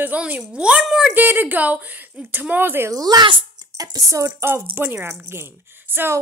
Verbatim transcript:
There's only one more day to go. Tomorrow's the last episode of Bunny Rabbit Game. So